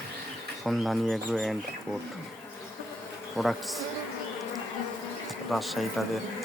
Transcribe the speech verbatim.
সন্ধানী agro and food products Rajshahi তাদের